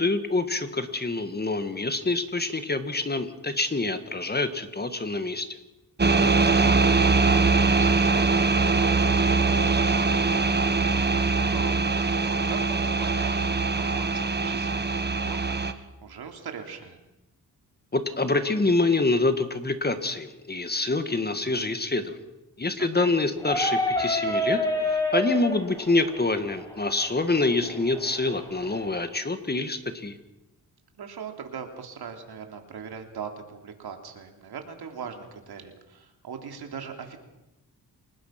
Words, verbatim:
дают общую картину, но местные источники обычно точнее отражают ситуацию на месте. Уже устаревшие. Вот обрати внимание на дату публикации и ссылки на свежие исследования. Если данные старше пяти-семи лет, они могут быть неактуальны, особенно если нет ссылок на новые отчеты или статьи. Хорошо, тогда постараюсь, наверное, проверять даты публикации. Наверное, это важный критерий. А вот если даже офи-